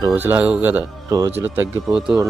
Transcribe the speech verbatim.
రోజులాగవు కదా, రోజులు తగ్గిపోతూ